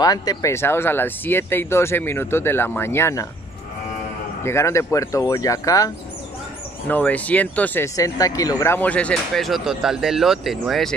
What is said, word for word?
Levante pesados a las siete y doce minutos de la mañana. Llegaron de Puerto Boyacá. novecientos sesenta kilogramos es el peso total del lote. nueve